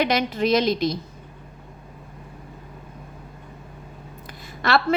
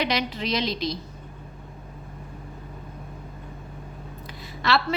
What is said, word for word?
and reality. आप में